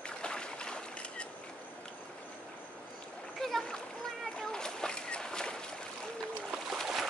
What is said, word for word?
Because I want to do